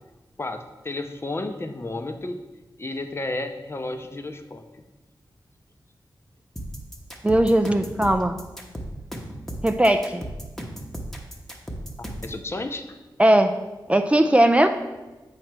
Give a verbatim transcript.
Quatro, telefone, termômetro. E letra E, relógio de giroscópio. Meu Jesus, calma. Repete. As opções? É. É que que é mesmo?